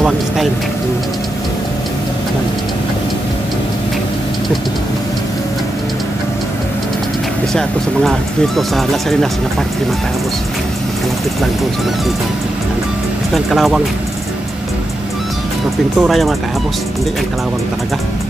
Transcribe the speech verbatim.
One style. Isa ito sa mga dito sa Las Arenas na party mga kaabos. Malapit lang doon sa Malaking Party. Ito ang kalawang. Pero pintura yung mga kaabos. Hindi ang kalawang talaga.